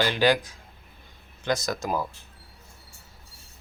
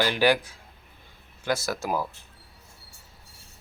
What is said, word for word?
Boiled egg plus சத்து மாவு.